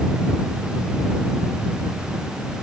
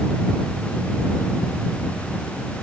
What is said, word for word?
(no speech)